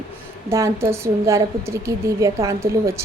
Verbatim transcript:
దాంతో శృంగారపుత్రికి దివ్య కాంతులు వచ్చి